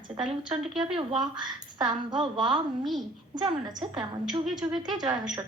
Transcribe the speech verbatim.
আচ্ছা, তাহলে উচ্চারণটা কি হবে? ওয়া স্তম্ভ ওয়া মি, যেমন আছে তেমন। যুগে যুগেতে জয় হর্ষ